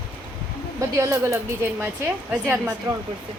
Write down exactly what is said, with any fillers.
બધી અલગ અલગ ડિઝાઇનમાં છે. હજારમાં ત્રણ પડશે.